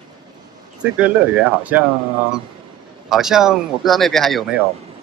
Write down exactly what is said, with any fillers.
这个乐园好像好像我不知道那边还有没有。